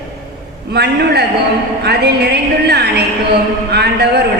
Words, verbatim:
மண்ணுலகும் அதில் நிறைந்துள்ள அனைத்தும் ஆண்டவருடைய